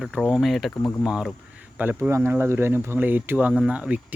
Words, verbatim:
ട്രോമയായിട്ടൊക്കെ നമുക്ക് മാറും. പലപ്പോഴും അങ്ങനെയുള്ള ദുരനുഭവങ്ങൾ ഏറ്റുവാങ്ങുന്ന വ്യക്തി